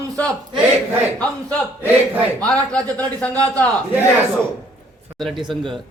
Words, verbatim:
हम सब एक है, हम सब एक है. महाराष्ट्र राज्य तलाठी संघाचा तलाठी संघ